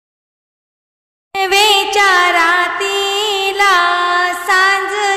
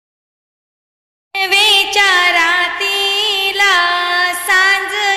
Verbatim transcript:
विचाराती